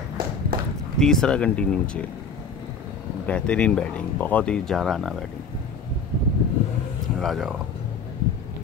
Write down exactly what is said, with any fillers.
तीसरा कंटिन्यू छे बेहतरीन बैटिंग, बहुत ही जाराना बैटिंग। आ जाओ।